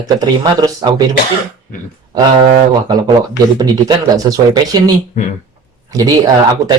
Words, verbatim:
keterima, terus aku pikir-pikir hmm. uh, wah kalau kalau jadi pendidikan nggak sesuai passion nih. hmm. Jadi uh, aku tes